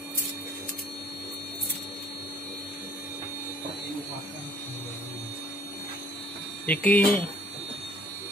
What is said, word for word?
Iki